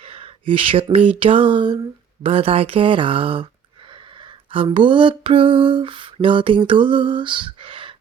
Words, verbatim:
You shut me down, but I get up. I'm bulletproof, nothing to lose.